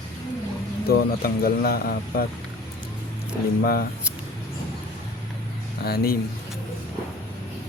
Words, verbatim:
Ito natanggal na, apat, lima, anim.